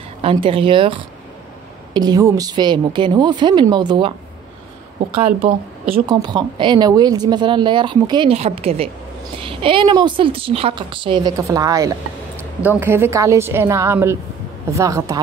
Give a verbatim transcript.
انتيريور اللي هو مش فاهم، وكان هو فهم الموضوع وقال بون جو كومبرون، انا والدي مثلا لا يرحمه كان يحب كذا، انا ما وصلتش نحقق الشيء هذاك في العائله، دونك هذاك علاش انا عامل ضغط على